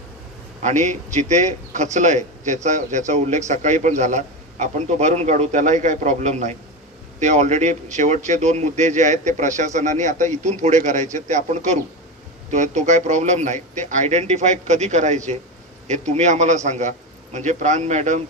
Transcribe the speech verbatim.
आणि जिथे खचलंय, ज्याचा ज्याचा उल्लेख सकाळी पण झाला, आपण तो भरून काढू, त्यालाही काही प्रॉब्लेम नाही. ते ऑलरेडी शेवटचे दोन मुद्दे जे आहेत ते प्रशासनाने आता इथून पुढे करायचे ते आपण करू, तो तो काय प्रॉब्लेम नाही. ते आयडेंटिफाय कधी करायचे हे तुम्ही आम्हाला सांगा. म्हणजे प्राण मॅडम